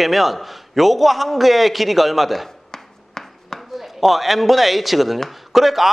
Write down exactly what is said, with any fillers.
면 요거 한 개의 길이가 얼마 돼? 어, n분의 h거든요. 그러니까